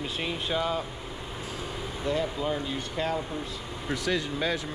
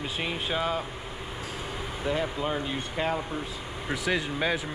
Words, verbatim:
Machine shop. They have to learn to use calipers, precision measurement.